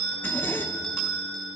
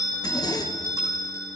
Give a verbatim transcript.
(no speech)